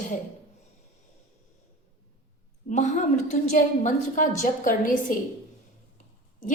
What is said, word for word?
है। महामृत्युंजय मंत्र का जप करने से